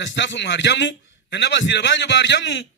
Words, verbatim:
staff mwaryamu na nabazira banyu baryamu